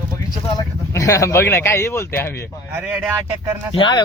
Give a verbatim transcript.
बघितलं आला का बघ ना काय बोलते आम्ही अरे अटॅक करण्यासाठी